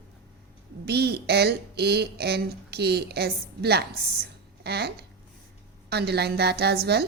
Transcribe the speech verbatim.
B L A N K S, blanks, and underline that as well.